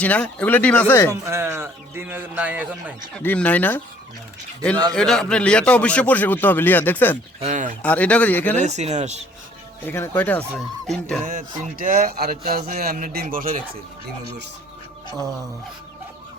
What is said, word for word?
না এগুলো ডিম আছে? ডিম নাই, এখন নাই। ডিম নাই না? এটা আপনি লিয়াটা অবশ্যই পরিষ্কার করতে হবে। লিয়া দেখছেন? হ্যাঁ। আর এটা কি এখানে সিনাস? এখানে কয়টা আছে? তিনটা। তিনটা, আরেকটা আছে এমনি ডিম বসায় রাখছি, ডিমে বসছে। ও